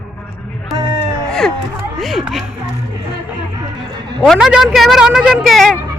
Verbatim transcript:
অন্যজনকে এবার অন্যজনকে